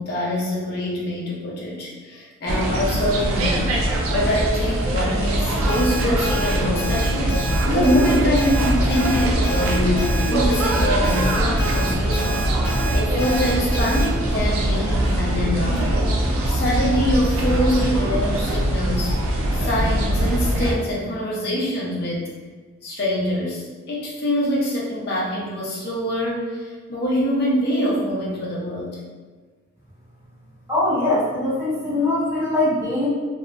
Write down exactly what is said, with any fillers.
That is a great way to put it. And also, as I think one is use social media, especially the moment when you completely um, focus on your notifications. If you are just scrolling, then and then uh, suddenly your phone overload signals, signs, instincts, and conversations with strangers. It feels like stepping back into a slower, more human way of moving through the world. Oh yes, innocent signals feel like daily